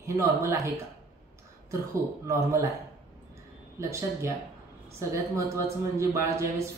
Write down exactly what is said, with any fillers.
हे नॉर्मल आहे का? तर हो, नॉर्मल आहे. लक्षात घ्या, सगळ्यात महत्त्वाचं म्हणजे बाळ ज्यावेळेस